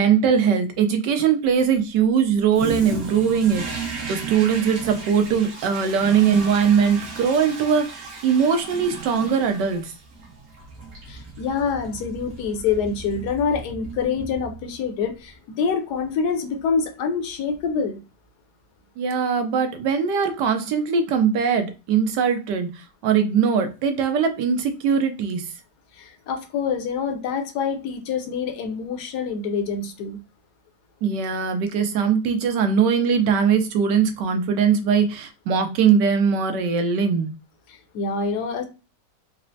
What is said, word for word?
Mental health education plays a huge role in improving it. So students with supportive uh, learning environment grow into a emotionally stronger adults. Yeah, absolutely. Say when children are encouraged and appreciated, their confidence becomes unshakable. Yeah, but when they are constantly compared, insulted, or ignored, they develop insecurities. Of course, you know, that's why teachers need emotional intelligence too. Yeah, because some teachers unknowingly damage students' confidence by mocking them or yelling. Yeah, you know,